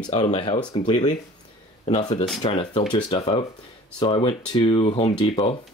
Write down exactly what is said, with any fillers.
out of my house completely. Enough of this trying to filter stuff out. So I went to Home Depot